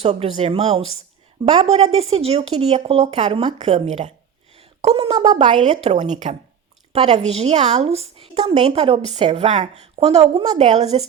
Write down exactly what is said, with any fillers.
sobre os irmãos, Bárbara decidiu que iria colocar uma câmera, como uma babá eletrônica, para vigiá-los e também para observar quando alguma delas